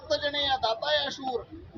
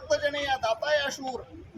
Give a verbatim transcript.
सप्तजने दाताय शूर